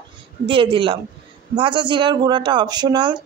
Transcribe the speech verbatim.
দিয়ে দিলাম। ভাজা জিরার গুঁড়াটা অপশনাল,